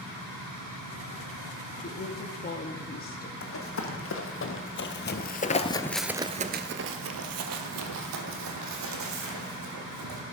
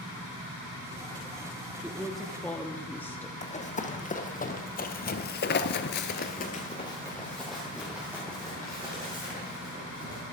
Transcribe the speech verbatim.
towards a fallen beast.